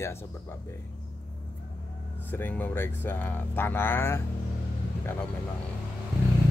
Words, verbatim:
Ya Sobat Babe, sering memeriksa tanah kalau memang